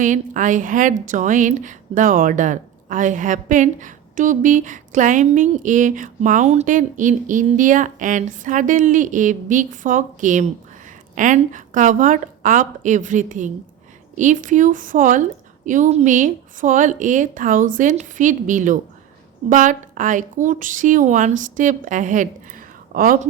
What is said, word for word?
when I had joined the order. I happened to be climbing a mountain in India and suddenly a big fog came and covered up everything. If you fall, you may fall a thousand feet below. But I could see one step ahead of